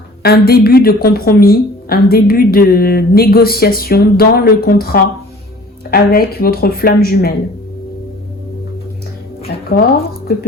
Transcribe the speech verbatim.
un début de compromis, un début de négociation dans le contrat avec votre flamme jumelle. D'accord ? Que